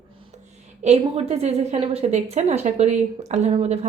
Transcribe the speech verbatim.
এই মুহূর্তে যে যেখানে বসে দেখছেন, আশা করি আল্লাহর মধ্যে